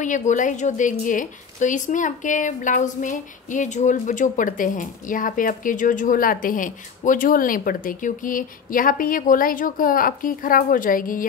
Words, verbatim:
तो ये गोलाई जो देंगे तो इसमें आपके ब्लाउज़ में ये झोल जो पड़ते हैं, यहाँ पे आपके जो झोल आते हैं वो झोल नहीं पड़ते, क्योंकि यहाँ पे ये गोलाई जो आपकी ख़राब हो जाएगी।